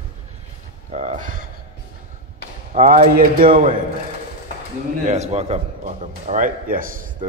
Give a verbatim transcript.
Uh, how you doing? Yes, welcome, welcome. All right, yes. The